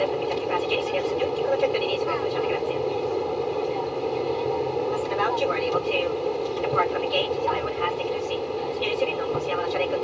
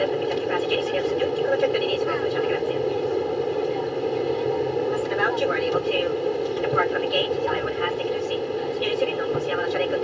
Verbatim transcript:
Kentucky passengers, we have some new tickets to release para siya grazie. Basta na voucher, we're able to depart from the gate. Everyone has taken their seat. Seriously, non possiamo lasciare